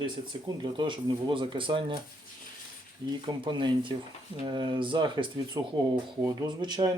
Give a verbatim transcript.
десять секунд для того, щоб не було закисання її компонентів. Захист від сухого ходу, звичайно.